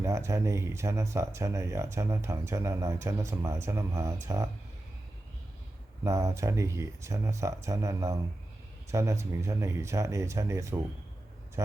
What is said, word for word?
นะชะเนหิชนะสะชะนายะชนะถังชนะนางชนะสมาชนะมหาชะนาชะเนหิชนะสะชนะนางชนะสมิงชะเนหิชะเนชะเนสุ